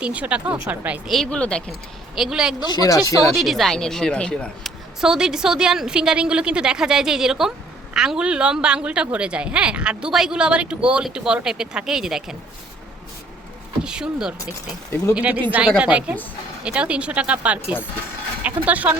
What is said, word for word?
তিনশো টাকা offer price. এইগুলো দেখেন, এগুলো একদম হচ্ছে সৌদি ডিজাইনের মধ্যে। সৌদি সৌদিয়ান ফিঙ্গারিংগুলো কিন্তু দেখা যায় যে যেরকম আঙ্গুল লম্বা, আঙ্গুলটা ভরে যায়। হ্যাঁ, আর দুবাইগুলো আবার একটু গোল, একটু বড় টাইপের থাকে। এই যে দেখেন কি সুন্দর দেখতে, এটা ডিজাইনটা দেখেন, এটাও তিনশো টাকা পার পিস। এখন তো আর